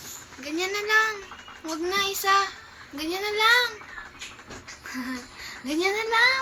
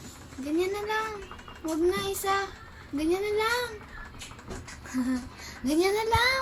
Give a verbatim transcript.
Ganyan na lang. Huwag na isa. Ganyan na lang. Ganyan na lang.